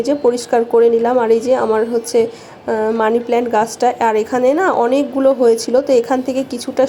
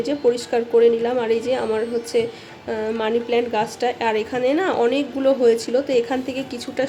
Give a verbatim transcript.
যে পরিষ্কার করে নিলাম। আর এই যে আমার হচ্ছে মানি প্ল্যান্ট গাছটা, আর এখানে না অনেকগুলো হয়েছিল, তো এখান থেকে কিছুটা